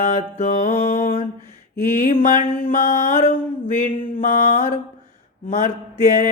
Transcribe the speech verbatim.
ത്തോൻ ഈ മൺമാറും വിൺമാറും മർത്യരെ